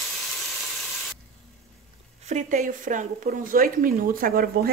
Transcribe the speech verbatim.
Fritei o frango por uns oito minutos, agora eu vou